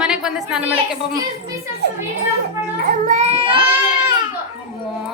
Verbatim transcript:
ಮನೆಗೆ ಬಂದು ಸ್ನಾನ ಮಾಡಕ್ಕೆ